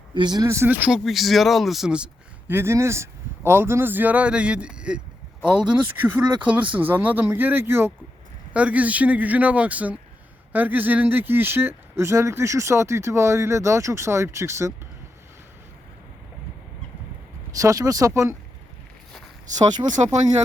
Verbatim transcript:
ezilirsiniz, çok büyük yara alırsınız. Yediğiniz, aldığınız yarayla yedi, e, aldığınız küfürle kalırsınız. Anladın mı? Gerek yok. Herkes işine gücüne baksın. Herkes elindeki işi özellikle şu saat itibariyle daha çok sahip çıksın. Saçma sapan saçma sapan yer